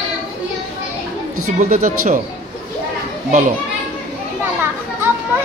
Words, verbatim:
কিছু বলতে চাচ্ছ? বলো।